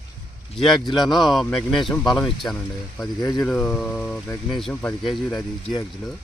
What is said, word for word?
జియాక్జిలాను magnesium బలం ఇచ్చానండి. పది కేజీలు మెగ్నీషియం, పది కేజీలు అది జియాక్జిలు.